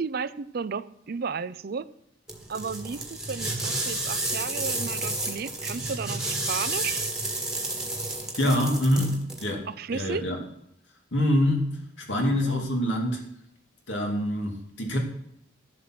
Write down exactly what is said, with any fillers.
die meistens dann doch überall so. Aber wie ist es denn, jetzt hast du jetzt acht Jahre mal dort gelebt, kannst du da noch Spanisch? Ja, mhm. ja. Auch flüssig? Ja, ja, ja. Mhm. Spanien ist auch so ein Land, da, die können